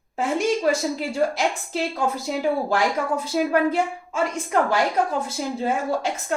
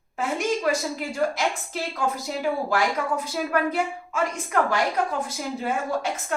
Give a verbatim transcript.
पहले इक्वेशन के जो x के कोफिशिएंट है वो y का कोफिशिएंट बन गया और इसका y का कोफिशिएंट जो है वो x का